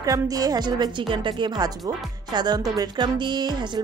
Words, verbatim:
ক্রাম দিয়ে হ্যাসেলব্যাক চিকেনটাকে ভাজবো। সাধারণত ব্রেড ক্রাম দিয়ে হ্যাসেল